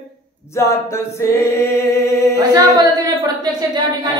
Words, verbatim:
जातसे. अशा पद्धतीने प्रत्यक्ष त्या ठिकाणी